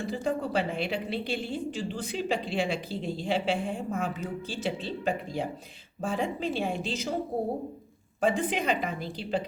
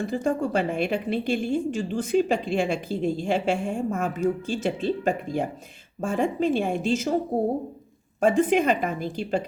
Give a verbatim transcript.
स्वतंत्रता को बनाए रखने के लिए जो दूसरी प्रक्रिया रखी गई है वह है महाभियोग की जटिल प्रक्रिया। भारत में न्यायाधीशों को पद से हटाने की प्रक्रिया